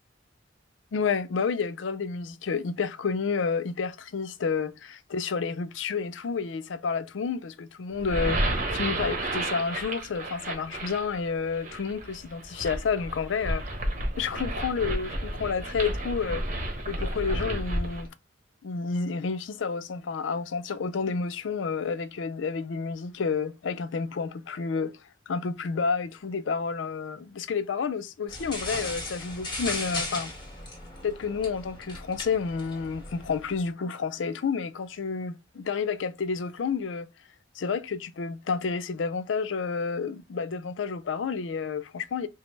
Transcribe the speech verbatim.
Ouais, bah, oui, il y a grave des musiques, heu, hyper connues, heu, hyper tristes, heu, tu sais, sur les ruptures et tout et ça parle à tout le monde parce que tout le monde, heu, finit par écouter ça un jour, ça enfin, ça marche bien et heu, tout le monde peut s'identifier à ça donc en vrai, heu, je comprends le je comprends l'attrait et tout, heu et pourquoi les gens ils ils réussissent à ressent enfin, à ressentir autant d'émotions, heu, avec, heu, avec des musiques, heu, avec un tempo un peu plus, heu, un peu plus bas et tout, des paroles, heu parce que les paroles auss aussi en vrai, heu, ça joue beaucoup même, heu, enfin peut-être que nous, en tant que Français, on comprend plus du coup le français et tout, mais quand tu tu arrives à capter les autres langues, heu, c'est vrai que tu peux t'intéresser davantage, heu, bah, davantage aux paroles et heu, franchement, il y